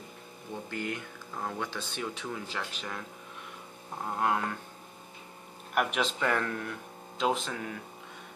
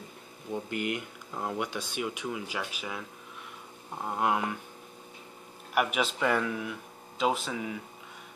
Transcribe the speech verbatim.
will be uh, with the C O two injection. Um, I've just been dosing